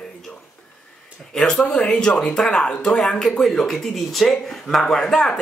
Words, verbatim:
religioni. E lo storico delle religioni, tra l'altro, è anche quello che ti dice: ma guardate,